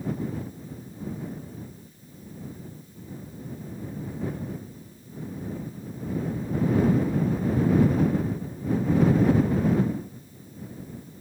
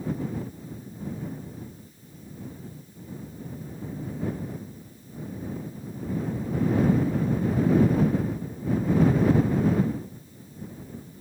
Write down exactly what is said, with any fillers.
(no speech)